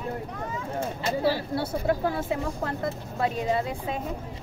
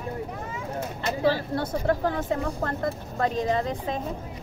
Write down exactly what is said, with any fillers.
Actual, nosotros conocemos cuánta variedad de ceje.